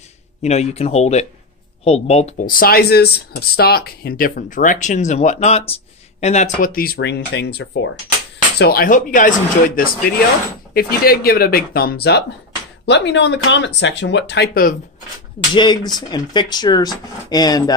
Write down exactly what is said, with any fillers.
you know, you can hold it, hold multiple sizes of stock in different directions and whatnot, and that's what these ring things are for. So I hope you guys enjoyed this video. If you did, give it a big thumbs up. Let me know in the comment section what type of jigs and fixtures and uh,